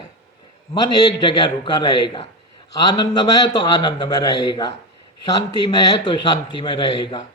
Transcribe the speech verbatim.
मन एक जगह रुका रहेगा, आनंद में है तो आनंद में रहेगा, शांति में है तो शांति में रहेगा।